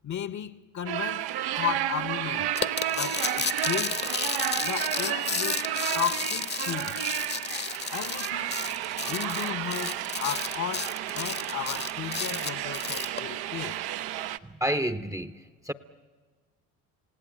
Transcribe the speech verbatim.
Maybe convent for a moment, but still the air with toxic things. Everything we do has a cost that our future generation will pay. I agree.